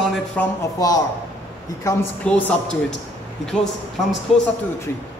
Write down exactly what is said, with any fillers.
on it from afar. He comes close up to it. He close, comes close up to the tree.